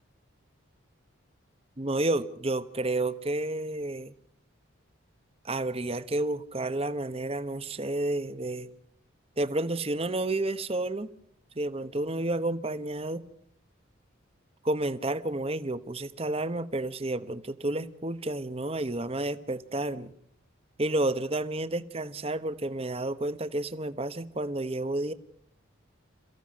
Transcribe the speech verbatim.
No, yo, yo creo que habría que buscar la manera, no sé, de, de, de pronto si uno no vive solo, si de pronto uno vive acompañado, comentar como ellos, puse esta alarma, pero si de pronto tú la escuchas y no, ayúdame a despertarme. Y lo otro también es descansar, porque me he dado cuenta que eso me pasa es cuando llevo días